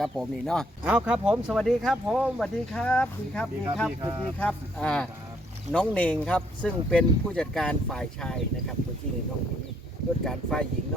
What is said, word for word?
ครับผมนี่เนาะเอาครับผมสวัสดีครับผมสวัสดีครับดีครับดีครับสวัสดีครับอ่าน้องเน่งครับซึ่งเป็นผู้จัดการฝ่ายชายนะครับตัวจริงน้องมีผู้จัดการฝ่ายหญิง